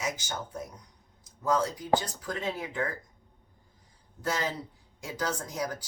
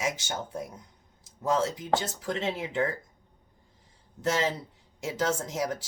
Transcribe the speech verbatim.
eggshell thing. Well, if you just put it in your dirt, then it doesn't have a